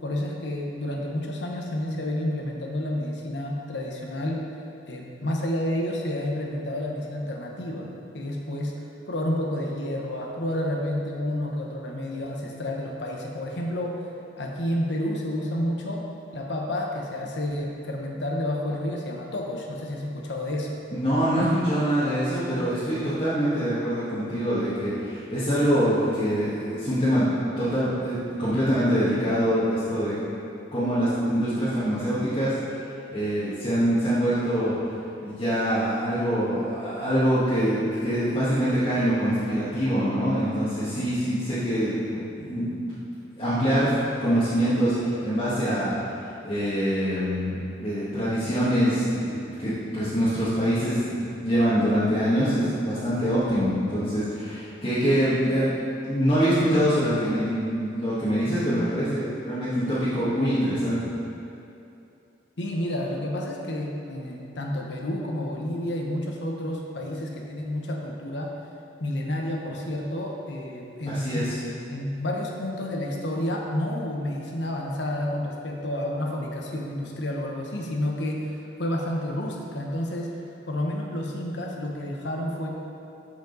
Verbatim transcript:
Por eso es que durante muchos años también se ha venido implementando la medicina tradicional. Eh, más allá de ello, se ha implementado la medicina alternativa, que es pues probar un poco de hierba, probar de repente uno que otro remedio ancestral de los países. Por ejemplo, aquí en Perú se usa mucho la papa que se hace fermentar debajo del río, se llama tocosh. No sé si has escuchado de eso. No, no he escuchado nada de eso, pero estoy totalmente de acuerdo contigo de que es algo que es un tema total, eh, completamente dedicado, esto de cómo las industrias farmacéuticas eh, se, han, se han vuelto ya algo, algo que, que básicamente cae en lo conspirativo, ¿no? Entonces sí, sí sé que ampliar conocimientos en base a eh, eh, tradiciones que pues, nuestros países llevan durante años es bastante óptimo. Entonces, que, que eh, no había escuchado sobre lo que, lo que me dices, pero me parece realmente un tópico muy interesante. Sí, mira, lo que pasa es que eh, tanto Perú como Bolivia y muchos otros países que tienen mucha cultura milenaria, por cierto, eh, en, Así es. en varios puntos de la historia no hubo medicina avanzada con respecto a una fabricación industrial o algo así, sino que fue bastante rústica. Entonces, por lo menos los incas lo que dejaron fue